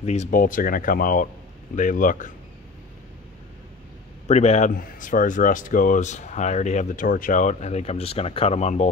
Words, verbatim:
these bolts are going to come out. They look pretty bad as far as rust goes. I already have the torch out. I think I'm just going to cut them on both